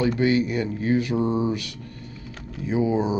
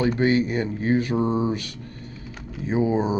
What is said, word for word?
be in users, your